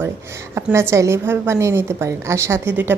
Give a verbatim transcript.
করে। আপনারা চাইলে এভাবে বানিয়ে নিতে পারেন। আর সাথে দুইটা